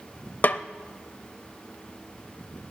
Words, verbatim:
(no speech)